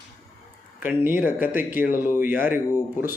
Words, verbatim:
ಕಣ್ಣೀರ ಕತೆ ಕೇಳಲು ಯಾರಿಗೂ ಪುರುಸೊತ್ತಿಲ್ಲ.